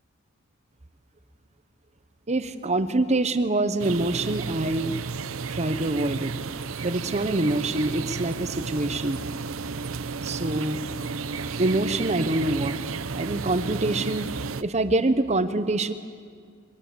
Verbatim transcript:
If confrontation was an emotion, I try to avoid it. But it's not an emotion, it's like a situation. So, emotion, I don't know what. I think confrontation, if I get into confrontation,